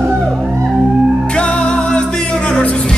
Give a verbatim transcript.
Cause the universe is